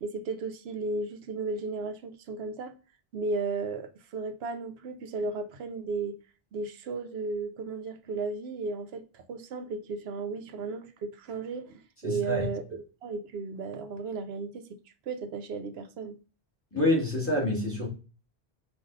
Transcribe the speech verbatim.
Et c'est peut-être aussi les, juste les nouvelles générations qui sont comme ça. Mais euh, il faudrait pas non plus que ça leur apprenne des, des choses, euh, comment dire, que la vie est en fait trop simple et que sur un oui, sur un non, tu peux tout changer. C'est Et, ça, euh, exact. et que bah, en vrai, la réalité, c'est que tu peux t'attacher à des personnes. Oui, c'est ça, mais c'est sûr.